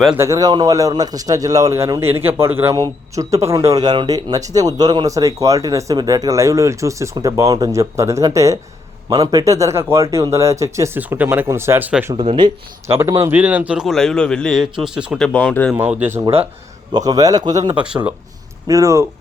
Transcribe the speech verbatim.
వేళ దగ్గరగా ఉన్న వాళ్ళు ఎవరన్నా కృష్ణా జిల్లా వాళ్ళు కానివ్వండి, ఎనికేపాడు గ్రామం చుట్టుపక్కల ఉండేవాళ్ళు కానివ్వండి, నచ్చితే దూరంగా ఉన్నా సరే ఈ క్వాలిటీ నచ్చితే మీరు డైరెక్ట్గా లైవ్లో వెళ్ళి చూసి తీసుకుంటే బాగుంటుందని చెప్తున్నారు. ఎందుకంటే మనం పెట్టే ధరకు క్వాలిటీ ఉందా లేదా చెక్ చేసి తీసుకుంటే మనకు కొంచెం సాటిస్ఫాక్షన్ ఉంటుందండి. కాబట్టి మనం వీలైనంత వరకు లైవ్లో వెళ్ళి చూసి తీసుకుంటే బాగుంటుందని మా ఉద్దేశం కూడా. ఒకవేళ కుదరని పక్షంలో మీరు